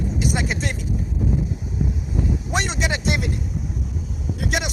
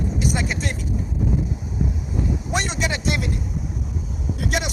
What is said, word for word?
It's like a dividend. When you get a dividend, you get a